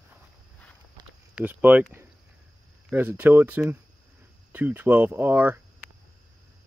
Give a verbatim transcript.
This bike has a Tillotson two twelve R